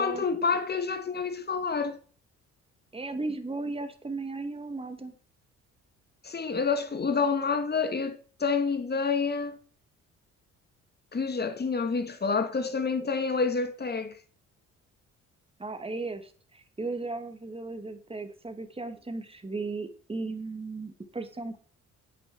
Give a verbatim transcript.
Quantum Park eu já tinha ouvido falar. É em Lisboa e acho que também há em Almada. Sim, mas acho que o da Almada eu tenho ideia que já tinha ouvido falar, porque eles também têm laser tag. Ah, é este. Eu adorava fazer laser tag, só que aqui há uns tempos vi e hum, pareceu